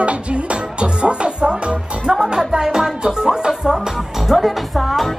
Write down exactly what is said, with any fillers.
G, just so so so. No matter diamond, just so so so. No they be sad.